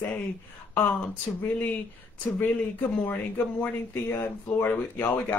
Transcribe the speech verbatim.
day um, to really, to really, good morning. Good morning, Thea in Florida. We, y'all, we got